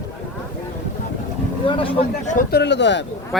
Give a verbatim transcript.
সত্তর হলে তো